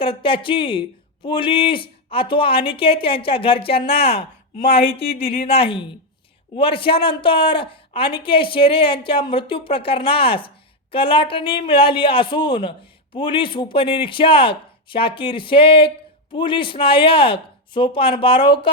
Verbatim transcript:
तर त्याची पोलीस अथवा अनिकेत यांच्या घरच्यांना माहिती दिली नाही. वर्षानंतर अनिकेत शेरे यांच्या मृत्यू प्रकरणास कलाटणी मिळाली असून पोलीस उपनिरीक्षक शाकीर शेख, पोलीस नायक सोपान बारोकर